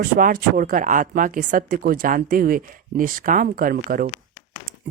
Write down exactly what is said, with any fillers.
स्वार्थ छोड़कर आत्मा के सत्य को जानते हुए निष्काम कर्म करो।